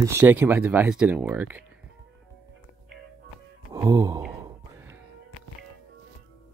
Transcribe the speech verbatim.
Shaking my device didn't work. Oh.